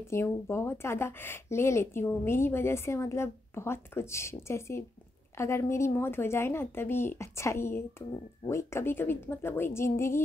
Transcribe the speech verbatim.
लेती हूँ, बहुत ज़्यादा ले लेती हूँ। मेरी वजह से मतलब बहुत कुछ, जैसे अगर मेरी मौत हो जाए ना तभी अच्छा ही है। तो वही कभी कभी मतलब वही ज़िंदगी